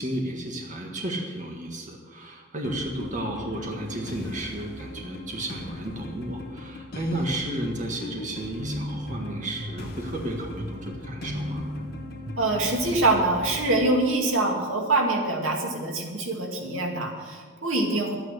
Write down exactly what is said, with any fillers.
经历联系起来确实挺有意思。那有时读到和我状态接近的诗，感觉就像有人懂我。哎，那诗人在写这些意象和画面时，会特别考虑读者的感受吗？呃，实际上呢，诗人用意象和画面表达自己的情绪和体验呢，不一定